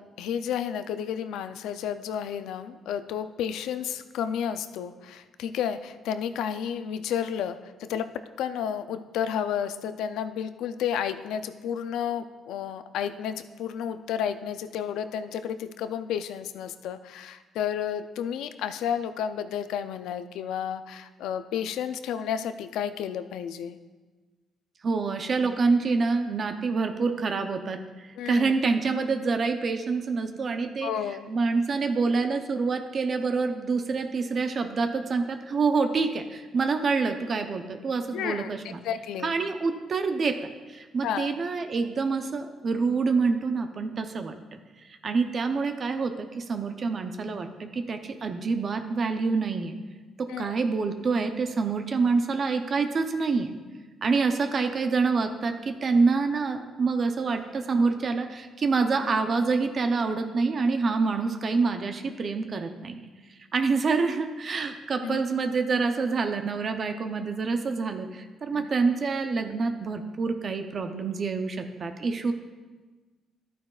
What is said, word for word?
हे जे आहे ना, कधी-कधी माणसाच्यात जो आहे ना, अ, तो पेशन्स कमी असतो. ठीक आहे. त्याने काही विचारलं, तर त्याला पटकन अ, उत्तर हवं असतं. त्यांना बिलकुल ते ऐकण्याचं पूर्ण अ, ऐकण्याचं पूर्ण उत्तर ऐकण्याचं तेवढं त्यांच्याकडे तितकं पण पेशन्स नसतं. तर अ, तुम्ही अशा लोकांबद्दल काय म्हणाल? किंवा अ, पेशन्स ठेवण्यासाठी काय केलं पाहिजे? हो, अशा लोकांची ना नाती भरपूर खराब होतात. हं. कारण त्यांच्यामध्ये जराही पेशन्स नसतो आणि ते हो. माणसाने बोलायला सुरुवात केल्याबरोबर दुसऱ्या, तिसऱ्या शब्दातच सांगतात, "हो, हो, ठीक आहे. मला कळलं तू काय बोलतोय. तू असंच हं. बोलत असणार." एक्झॅक्टली. हां आणि उत्तर देतात. मग हां. ते ना एकदम असं रूड म्हणतो ना आपण तसं वाटतं. आणि त्यामुळे काय होतं, की समोरच्या माणसाला वाटतं, की त्याची अजिबात व्हॅल्यू नाहीये. तो हं. काय बोलतोय ते समोरच्या माणसाला ऐकायचंच नाहीये. आणि असं काही-काही जण वागतात, की त्यांना ना मग असं वाटतं समोरच्याला, की माझा आवाजही त्याला आवडत नाही आणि हा माणूस काही माझ्याशी प्रेम करत नाहीये. आणि जर हं. कपल्समध्ये जर असं झालं, नवरा-बायकोमध्ये जर असं झालं, तर मग त्यांच्या लग्नात भरपूर काही प्रॉब्लेम्स येऊ शकतात, इश्यू